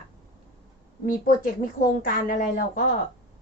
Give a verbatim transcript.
มีโปรเจกต์มีโครงการอะไรเราก็